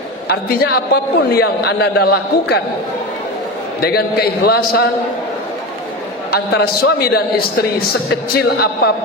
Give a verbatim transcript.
Artinya apapun yang Ananda lakukan dengan keikhlasan antara suami dan istri, sekecil apapun